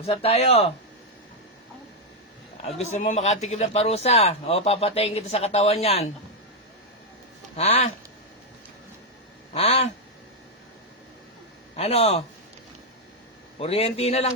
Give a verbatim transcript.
Usap tayo. Ah, gusto mo makatikim ng parusa? O papatayin kita sa katawan yan. Ha? Ha? Ano? Kuryente na lang.